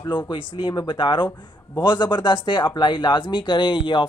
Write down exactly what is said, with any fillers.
आप लोगों को इसलिए मैं बता रहा हूँ, बहुत ज़बरदस्त है। अप्लाई लाजमी करें, ये